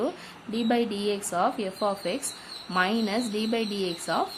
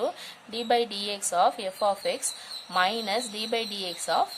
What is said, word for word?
d by dx of f of x minus d by dx of